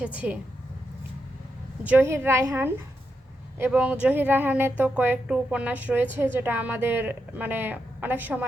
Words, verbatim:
এসেছে। জহির রায়হান, এবং জহির রায়হানের তো কয়েকটি উপন্যাস রয়েছে যেটা আমাদের মানে অনেক সময়